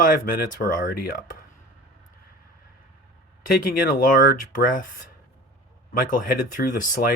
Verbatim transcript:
Five minutes were already up. Taking in a large breath, Michael headed through the slight